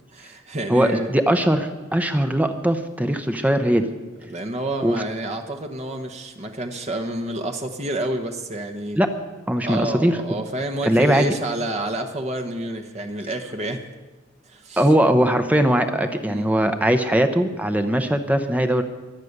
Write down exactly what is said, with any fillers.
هو يعني. دي اشهر اشهر لقطه في تاريخ سولشاير هي دي. لان هو ما- وف... يعني اعتقد ان هو مش ما كانش من الاساطير قوي، بس يعني لا هو مش من اه الاساطير، هو فاهم واكل اللعيب عادي. العيش على على قفا بايرن ميونخ يعني من الاخر يعني. هو هو حرفيا هو ع- يعني هو عايش حياته على المشهد ده في نهائي دوري